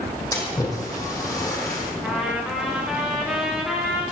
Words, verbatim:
(no speech)